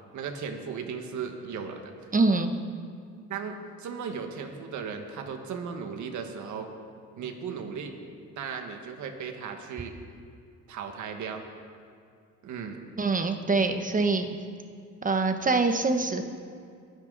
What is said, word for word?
那个天赋一定是有了的。嗯。当这么有天赋的人，他都这么努力的时候，你不努力，当然你就会被他去淘汰掉。嗯嗯，对，所以呃，在现实